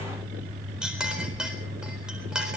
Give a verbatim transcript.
(no speech)